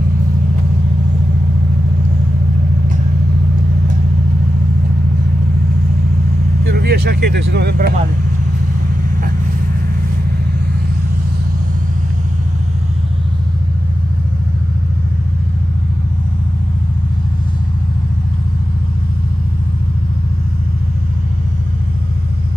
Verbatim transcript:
Tiro via sciacchetta, se no sembra male.